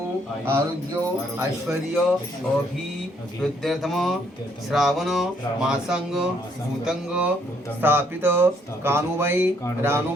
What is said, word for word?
आरोग्य ऐश्वर्य अभि वृद्ध्यर्थम श्रावण मासांग भूतंग स्थापित कानुबाई रानु